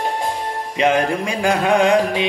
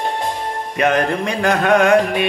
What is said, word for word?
प्यार में नहाने